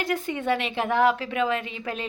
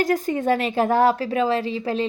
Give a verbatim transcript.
సీజనే కదా, ఫిబ్రవరి పెళ్ళి